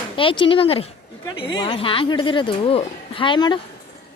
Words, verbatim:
ಏ ಚಿನ್ನಿ ಬಂಗಾರಿ ಹ್ಯಾಂಗ್ ಹಿಡ್ದಿರೋದು ಹಾಯ್ ಮಾಡು